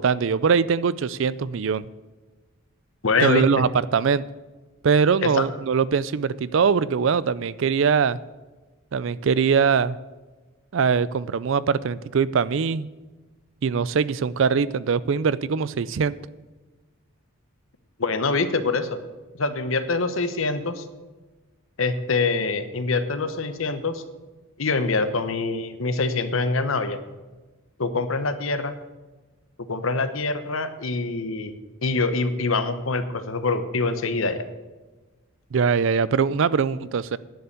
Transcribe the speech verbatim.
Tanto, yo por ahí tengo ochocientos millones que Bueno, doy en los ¿viste? apartamentos. Pero no, Esa, no lo pienso invertir todo porque, bueno, también quería, también quería eh, comprarme un apartamentico y para mí, y no sé, quizá un carrito, entonces puedo invertir como seiscientos. bueno, ¿viste? Por eso. O sea, tú inviertes los seiscientos, este, inviertes los seiscientos y yo invierto mi, mis seiscientos en ganado ya. Tú compras la tierra, tú compras la tierra y, y yo, y, y vamos con el proceso productivo enseguida ya. Ya, ya, ya, pero una pregunta, o sea.